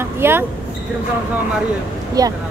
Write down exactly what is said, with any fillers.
Ya. Kirim salam sama Maria. Ya.